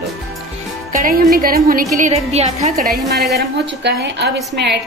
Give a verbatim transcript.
कढ़ाई हमने गरम होने के लिए रख दिया था। कढ़ाई हमारा गरम हो चुका है। अब इसमें ऐड